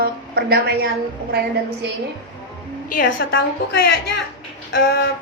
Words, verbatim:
perdamaian Ukraina dan Rusia ini? Iya, setahuku kayaknya uh,